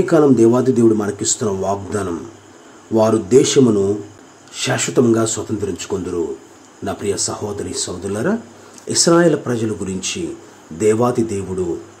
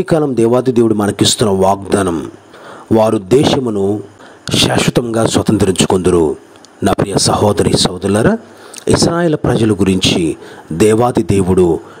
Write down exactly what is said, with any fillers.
ఈ కాలం దేవాది దేవుడు మనకిస్తున్న వాగ్దానం, వారు దేశమును శాశ్వతంగా స్వతంత్రించుకొందురు. నా ప్రియ సహోదరి సహోదరులారా, ఇశ్రాయేలు ప్రజల గురించి దేవాది దేవుడు